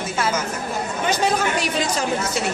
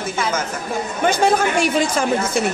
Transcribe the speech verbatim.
Mas meron kang favorite summer destination?